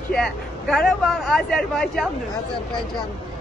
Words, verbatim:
Karabağ Azerbaycan'dır. Azerbaycan.